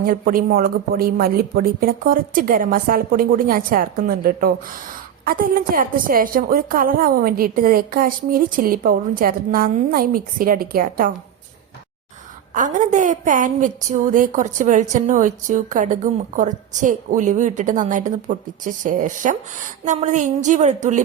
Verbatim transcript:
മഞ്ഞൾപ്പൊടി, മുളക് പൊടി, മല്ലിപ്പൊടി, പിന്നെ കുറച്ച് ഗരം മസാലപ്പൊടിയും കൂടി ഞാൻ ചേർക്കുന്നുണ്ട് കേട്ടോ. അതെല്ലാം ചേർത്ത ശേഷം ഒരു കളറാവാൻ വേണ്ടിയിട്ട് കാശ്മീരി ചില്ലി പൗഡറും ചേർത്തിട്ട് നന്നായി മിക്സിയിൽ അടിക്കുക കേട്ടോ. അങ്ങനെ ദേ പാൻ വെച്ചു, ദേ കുറച്ച് വെളിച്ചെണ്ണ ഒഴിച്ചു, കടുകും കുറച്ച് ഉലുവ ഇട്ടിട്ട് നന്നായിട്ടൊന്ന് പൊട്ടിച്ച ശേഷം നമ്മളിത് ഇഞ്ചി വെളുത്തുള്ളി